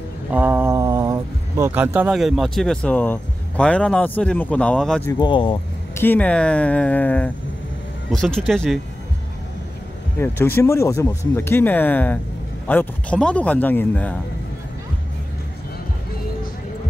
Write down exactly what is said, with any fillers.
아, 뭐 간단하게 뭐 집에서 과일 하나 썰어 먹고 나와가지고 김에 무슨 축제지? 예, 정신머리가 어서 없습니다. 김에 아유 또 토마토 간장이 있네.